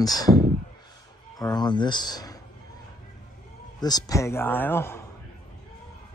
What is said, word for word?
are on this this peg aisle.